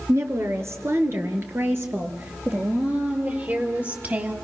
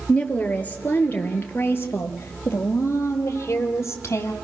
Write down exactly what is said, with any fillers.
Nibbler is slender and graceful, with a long, hairless tail